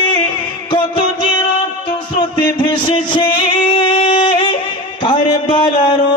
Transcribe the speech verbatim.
কত যে রক্ত স্রোতে ভেসেছে কারবালার